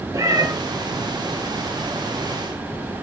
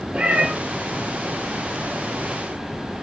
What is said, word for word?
(no speech)